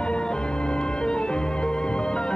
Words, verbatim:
(no speech)